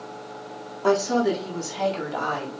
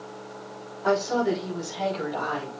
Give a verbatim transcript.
I saw that he was haggard-eyed